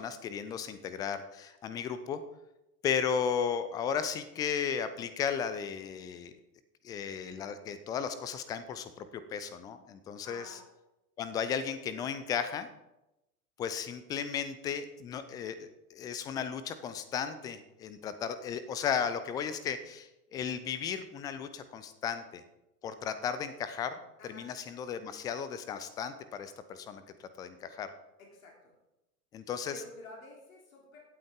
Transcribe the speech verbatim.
queriéndose integrar a mi grupo, pero ahora sí que aplica la de, eh, la que todas las cosas caen por su propio peso, ¿no? Entonces, cuando hay alguien que no encaja, pues simplemente no, eh, es una lucha constante en tratar, eh, o sea, a lo que voy es que el vivir una lucha constante por tratar de encajar termina Ajá, siendo demasiado desgastante para esta persona que trata de encajar. exacto. Pero Entonces, pero a veces son per